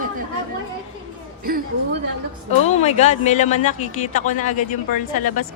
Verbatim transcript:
Oh my God, may laman na. Kikita ko na agad yung pearl sa labas.